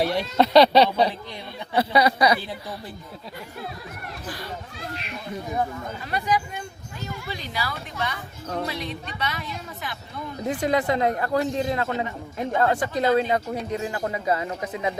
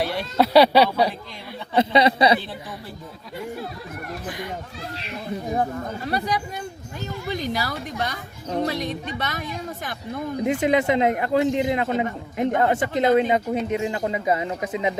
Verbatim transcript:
Ay, mabalik eh. Hindi ng tubig eh. Masarap nga yung bulinaw, di ba? Yung maliit, di ba? Yun masarap nun. Hindi sila sanay. Ako hindi rin ako nag... Hindi, uh, sa kilawin ako hindi rin ako nag-ano kasi nada